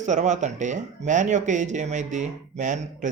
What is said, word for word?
తర్వాత అంటే మ్యాన్ యొక్క ఏజ్ ఏమైంది? మ్యాన్